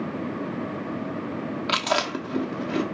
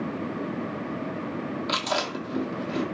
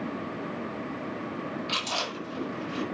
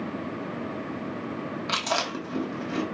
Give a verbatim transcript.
(no speech)